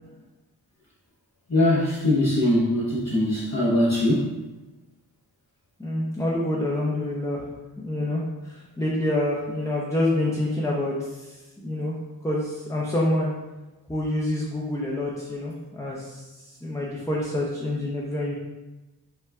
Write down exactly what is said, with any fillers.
Yeah, still the same. Nothing changes. How about you? Mm, all good, alhamdulillah. You know, lately, uh, you know, I've just been thinking about, you know, because I'm someone who uses Google a lot, you know, as my default search engine every